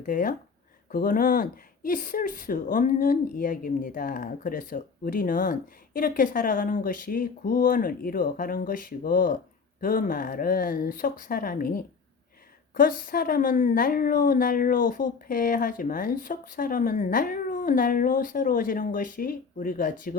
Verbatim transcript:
돼요? 그거는 있을 수 없는 이야기입니다. 그래서 우리는 이렇게 살아가는 것이 구원을 이루어가는 것이고, 그 말은 속 사람이, 겉사람은 날로 날로 후패하지만 속 사람은 날로 날로 새로워지는 것이 우리가 지금